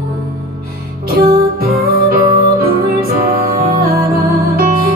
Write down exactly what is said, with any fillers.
곁에 머물 사람